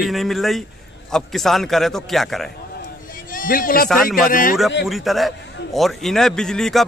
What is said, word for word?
नहीं मिल रही। अब किसान करे तो क्या करे, बिल्कुल किसान मजबूर है पूरी तरह, और इन्हें बिजली का